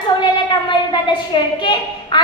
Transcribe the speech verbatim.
बसवलेले आहेत अमरदादा शेळके